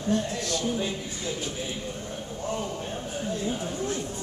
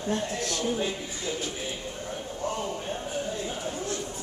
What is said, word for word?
Not the shoe.